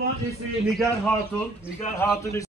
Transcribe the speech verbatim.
İsmi Nigar Hatun. Nigar Hatun